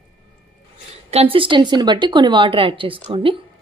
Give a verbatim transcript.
కన్సిస్టెన్సీని బట్టి కొన్ని water add చేసుకోండి.